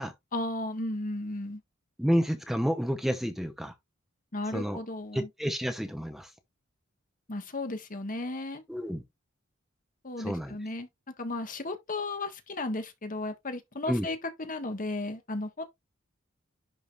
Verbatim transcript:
ああ、うんうんうん。面接官も動きやすいというか、なるほその、ど。決定しやすいと思います。ま、そうですよね。うん。そうですそうなんです。よね。なんか、まあ、仕事は好きなんですけど、やっぱりこのうん。性格なので、あの、ほん